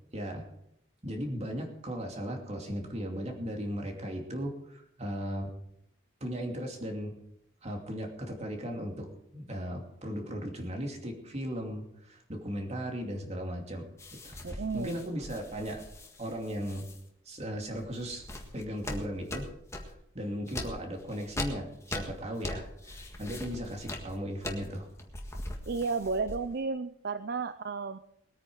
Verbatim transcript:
Ya, jadi banyak kalau nggak salah, kalau seingatku ya banyak dari mereka itu uh, punya interest dan uh, punya ketertarikan untuk uh, produk-produk jurnalistik, film, dokumentari dan segala macam. Gitu. Mm. Mungkin aku bisa tanya orang yang uh, secara khusus pegang program itu, dan mungkin kalau ada koneksinya, siapa tahu ya, nanti aku bisa kasih ke kamu infonya tuh. Iya boleh dong Bim, karena um,